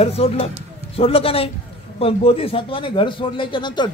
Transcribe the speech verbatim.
घर सोडलं सोडलं का नाही, पण बोधिसत्वाने घर सोडल्याच्या नंतर